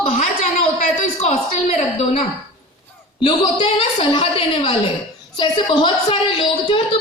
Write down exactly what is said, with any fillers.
बाहर जाना होता है तो इसको हॉस्टल में रख दो ना। लोग होते हैं ना सलाह देने वाले, तो ऐसे बहुत सारे लोग थे और तो